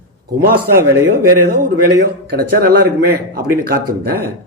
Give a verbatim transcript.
குமாஸ்தா வேலையோ வேற ஏதோ ஒரு வேலையோ கிடைச்சா நல்லா இருக்குமே அப்படின்னு காத்திருந்தேன்.